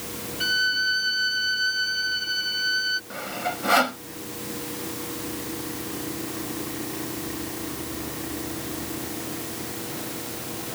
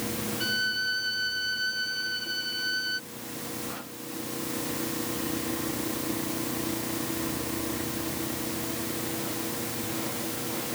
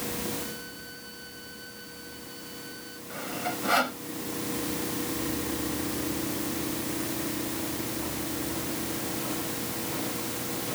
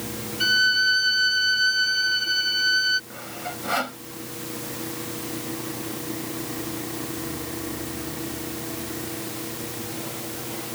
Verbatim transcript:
(no speech)